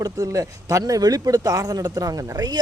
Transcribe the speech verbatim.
வெளிப்படுத்தல தன்னை வெளிப்படுத்த ஆராதனை நடத்துறாங்க. நிறைய